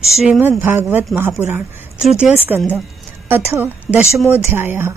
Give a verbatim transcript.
श्रीमद्भागवत महापुराण तृतीय स्कंध अथ दशमोऽध्यायः।